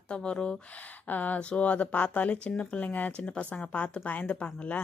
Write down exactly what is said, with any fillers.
சத்தம் வரும். ஸோ அதை பார்த்தாலே சின்ன பிள்ளைங்க சின்ன பசங்க பார்த்து பயந்துப்பாங்கள்ல,